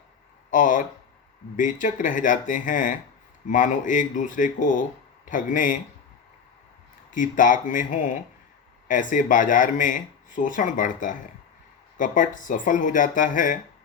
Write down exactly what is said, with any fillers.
और बेचैन रह जाते हैं, मानो एक दूसरे को ठगने की ताक में हों। ऐसे बाजार में शोषण बढ़ता है, कपट सफल हो जाता है